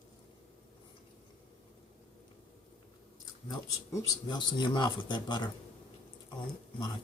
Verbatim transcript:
Melts, oops, melts in your mouth with that butter. Oh my